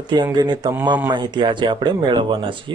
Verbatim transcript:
તે અંગેની તમામ માહિતી આજે આપણે મેળવવાના છીએ।